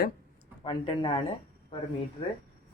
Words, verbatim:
One ten ആണ് per metre.